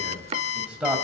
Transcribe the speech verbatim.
Stop.